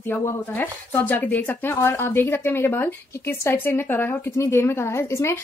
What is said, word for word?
दिया हुआ होता है, तो आप जाके देख सकते हैं। और आप देख ही सकते हैं मेरे बाल कि किस टाइप से इन्हें करा है और कितनी देर में करा है। इसमें